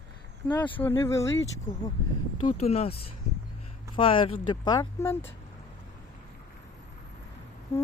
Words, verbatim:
нашого невеличкого. Тут у нас Fire Department.